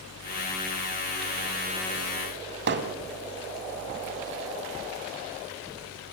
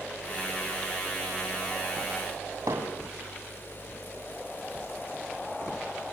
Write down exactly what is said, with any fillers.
(no speech)